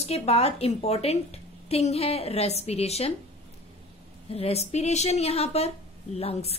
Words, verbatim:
उसके बाद important thing है रेस्पिरेशन। रेस्पिरेशन यहाँ पर लंग्स